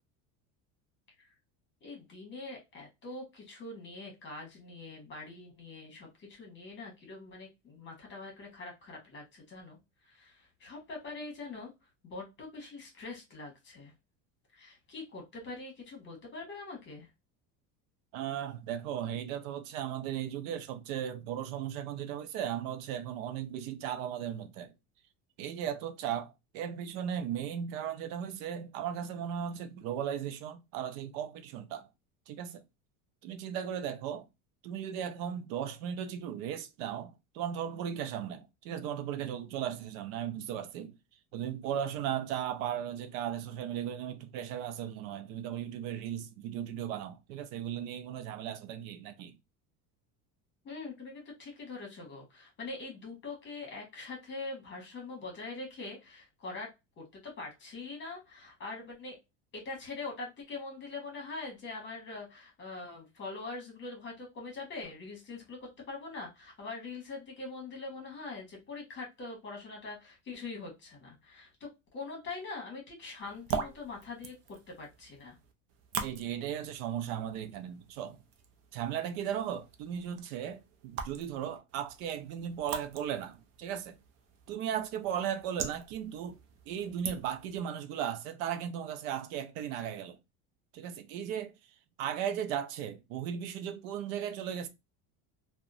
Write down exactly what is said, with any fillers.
এই দিনের এত কিছু নিয়ে, কাজ নিয়ে, বাড়ি নিয়ে, সবকিছু নিয়ে না কিরম মানে মাথাটা বার করে খারাপ খারাপ লাগছে জানো। সব ব্যাপারেই যেন বড্ড বেশি স্ট্রেসড লাগছে। কি করতে পারি কিছু বলতে পারবে আমাকে? আহ দেখো, এইটা তো হচ্ছে আমাদের এই যুগের সবচেয়ে বড় সমস্যা। এখন যেটা হয়েছে, আমরা হচ্ছে এখন অনেক বেশি চাপ আমাদের মধ্যে। এই যে এত চাপ, এর পিছনে মেইন কারণ যেটা হয়েছে আমার কাছে মনে হয় হচ্ছে গ্লোবালাইজেশন আর হচ্ছে কম্পিটিশনটা। ঠিক আছে, তুমি চিন্তা করে দেখো, তুমি যদি এখন দশ মিনিট হচ্ছে একটু রেস্ট নাও, তোমার ধরো পরীক্ষার সামনে, ঠিক আছে, তোমার তো পরীক্ষা চল- চলে আসতেছে সামনে, আমি বুঝতে পারছি। তো তুমি পড়াশোনা চাপ আর যে কাজ, সোশ্যাল মিডিয়া করে তুমি একটু প্রেশার আছে মনে হয়, তুমি তো আবার ইউটিউবে রিলস ভিডিও টিডিও বানাও, ঠিক আছে, এগুলো নিয়ে মনে হয় ঝামেলা আছে নাকি নাকি হুম, তুমি কিন্তু ঠিকই ধরেছো গো। মানে এই দুটোকে একসাথে ভারসাম্য বজায় রেখে করার করতে তো পারছিই না। আর মানে এটা ছেড়ে ওটার দিকে মন দিলে মনে হয় যে আমার ফলোয়ার্স গুলো হয়তো কমে যাবে, রিলস টিলস গুলো করতে পারবো না। আবার রিলসের দিকে মন দিলে মনে হয় যে পরীক্ষার তো পড়াশোনাটা কিছুই হচ্ছে না। তো কোনোটাই না আমি ঠিক শান্তি মতো মাথা দিয়ে করতে পারছি না। এই যে এটাই হচ্ছে সমস্যা আমাদের এখানে, বুঝছো? ঝামেলাটা কি ধরো, তুমি যে হচ্ছে যদি ধরো আজকে একদিন তুমি পড়ালেখা করলে না, ঠিক আছে, তুমি আজকে পড়ালেখা করলে না, কিন্তু এই দুনিয়ার বাকি যে মানুষগুলো আছে তারা কিন্তু তোমার কাছে আজকে একটা দিন আগায় গেল। ঠিক আছে, এই যে আগায় যে যাচ্ছে, বহির্বিশ্ব যে কোন জায়গায় চলে গেছে